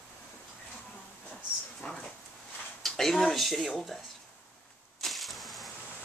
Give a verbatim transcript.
Vest. Right. I even have a shitty old vest.